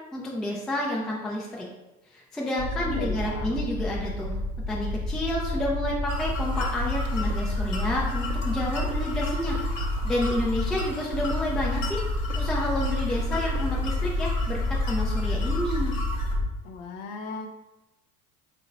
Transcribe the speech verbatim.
untuk desa yang tanpa listrik. Sedangkan di negara lainnya juga ada tuh, petani kecil sudah mulai pakai pompa air tenaga surya untuk jalur irigasinya. Dan di Indonesia juga sudah mulai banyak sih usaha laundry desa yang hemat listrik ya, berkat panel surya ini.